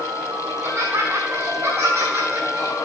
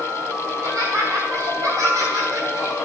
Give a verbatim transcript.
(no speech)